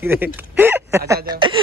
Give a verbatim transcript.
अच्छा अच्छा